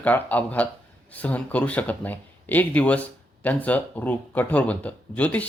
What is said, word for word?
काळ अपघात सहन करू शकत नाही. एक दिवस त्यांचं रूप कठोर बनतं. ज्योतिष